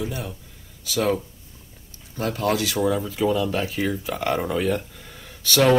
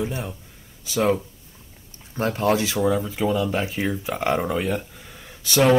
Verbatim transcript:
now. So my apologies for whatever's going on back here. I don't know yet. So